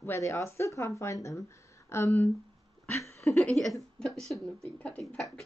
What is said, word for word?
where they are. Still can't find them. Um, yes, that shouldn't have been cutting that